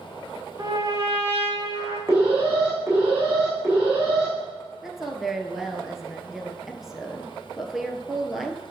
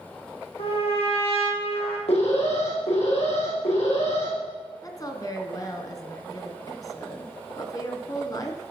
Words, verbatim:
That's all very well as an idyllic episode, but for your whole life,